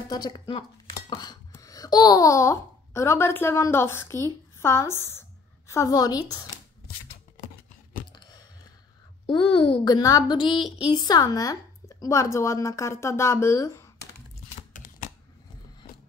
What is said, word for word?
Taczek, no. O! Robert Lewandowski. Fans. Faworit. Uuu, Gnabry i Sané. Bardzo ładna karta. Double.